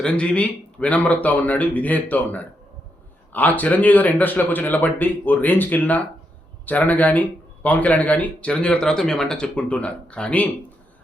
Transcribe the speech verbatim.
చిరంజీవి వినమ్రతతో ఉన్నాడు, విధేయతతో ఉన్నాడు. ఆ చిరంజీవి గారు ఇండస్ట్రీలోకి వచ్చి నిలబడి ఓ రేంజ్కి వెళ్ళినా చరణ్ కానీ పవన్ కళ్యాణ్ కానీ చిరంజీవి గారి తర్వాత మేమంతా చెప్పుకుంటున్నారు. కానీ